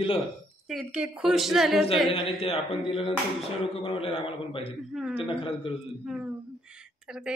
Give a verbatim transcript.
दिलं ते इतके खुश झाले होते आणि ते आपण दिल्यानंतर दुसरे लोक पण म्हटले आम्हाला पण पाहिजे, त्यांना खरंच गरज होती. तर ते